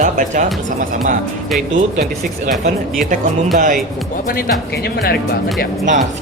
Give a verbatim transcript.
Kita baca bersama-sama, yaitu twenty six eleven The Attack on Mumbai. Buku apa nih, Tak? Kayaknya menarik banget ya. Nah,